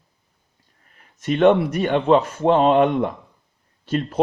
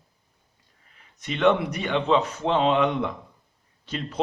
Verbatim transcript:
Si l'homme dit avoir foi en Allah, qu'il